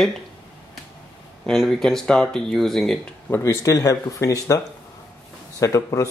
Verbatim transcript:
it and we can start using it, but we still have to finish the setup process.